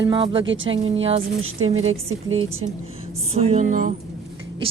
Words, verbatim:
Selma abla geçen gün yazmış demir eksikliği için suyunu.